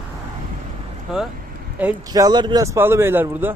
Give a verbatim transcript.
Ha? El, kiralar biraz pahalı beyler burada.